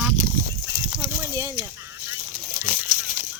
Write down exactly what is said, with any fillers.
พักเมื่อเดียวเนี่ย